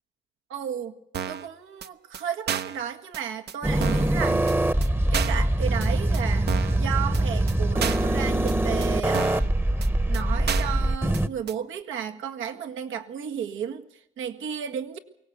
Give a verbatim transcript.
Ừ, tôi cũng hơi thắc mắc cái đó nhưng mà tôi lại nghĩ là cái cả cái đấy là do mẹ của đưa ra nhìn về ờ, nói cho người bố biết là con gái mình đang gặp nguy hiểm này kia đến